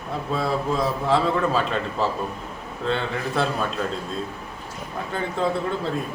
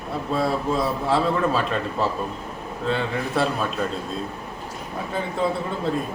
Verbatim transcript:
ఆమె కూడా మాట్లాడింది పాపం, రెండుసార్లు మాట్లాడింది. మాట్లాడిన తర్వాత కూడా మరి